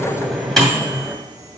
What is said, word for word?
(no speech)